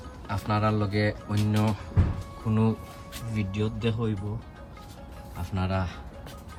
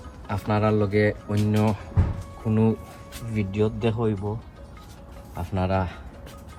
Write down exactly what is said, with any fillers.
আপনারা লগে অন্য কোনো ভিডিও দেখইব আপনারা